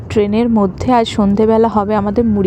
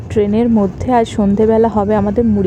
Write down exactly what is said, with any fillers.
ট্রেনের মধ্যে আজ সন্ধেবেলা হবে আমাদের মুড়ি